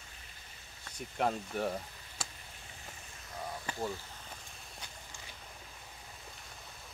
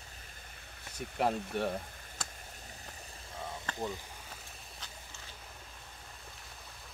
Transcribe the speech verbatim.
second uh, uh, pole.